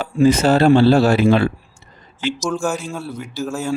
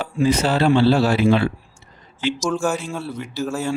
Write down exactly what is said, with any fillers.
നിസാരമല്ല കാര്യങ്ങൾ. ഇപ്പോൾ കാര്യങ്ങൾ വിട്ടുകളയാൻ